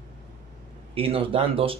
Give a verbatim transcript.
y nos dan dos